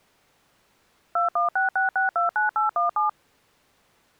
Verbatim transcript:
(no speech)